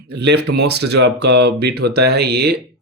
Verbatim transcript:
left most जो आपका beat होता है ये